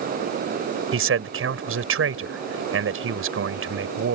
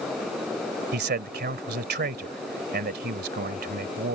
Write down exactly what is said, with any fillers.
He said the Count was a traitor, and that he was going to make war